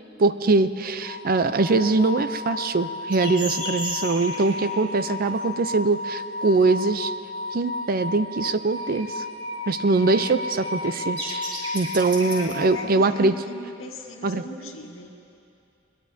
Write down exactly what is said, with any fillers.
porque uh, às vezes não é fácil realizar essa transição. Então o que acontece? Acaba acontecendo coisas que impedem que isso aconteça. Mas tu não deixou que isso acontecesse. Então eu, eu acredito. acredito.